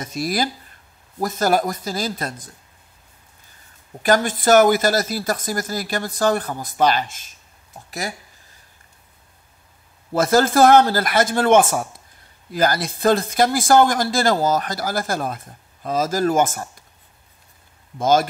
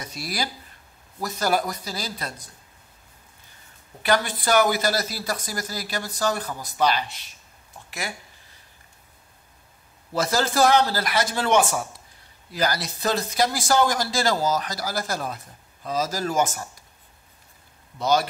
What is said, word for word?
ثلاثين والاثنين تنزل. وكم تساوي ثلاثين تقسيم اثنين؟ كم تساوي؟ خمسة عشر. اوكي. وثلثها من الحجم الوسط، يعني الثلث كم يساوي عندنا؟ واحد على ثلاثة، هذا الوسط. باقي